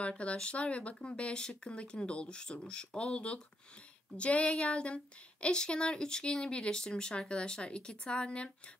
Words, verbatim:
arkadaşlar ve bakın B şıkkındakini de oluşturmuş olduk. C'ye geldim. Eşkenar üçgeni birleştirmiş arkadaşlar iki tane.